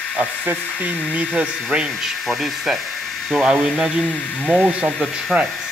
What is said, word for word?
a fifty meters range for this set. So I would imagine most of the tracks